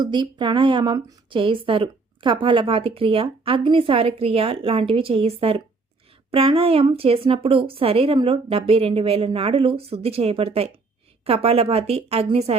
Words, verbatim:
శుద్ధి ప్రాణాయామం చేయిస్తారు. కపాలభాతి క్రియ, అగ్నిసార క్రియ లాంటివి చేయిస్తారు. ప్రాణాయామం చేసినప్పుడు శరీరంలో డెబ్బై రెండు వేల నాడులు శుద్ధి చేయబడతాయి. కపాలభాతి, అగ్నిసార